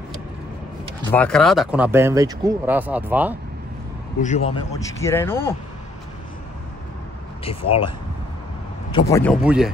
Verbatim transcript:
Dvakrát, ako na BMWčku, raz a dva. Užívame očky Renault. Ty vole, čo po ňou bude?